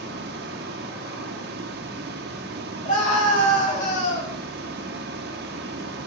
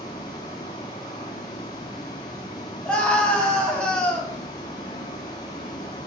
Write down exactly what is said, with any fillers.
(no speech)